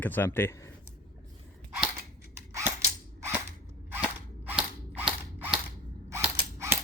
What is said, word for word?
It's empty.